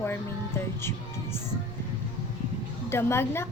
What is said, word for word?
performing their duties. The Magna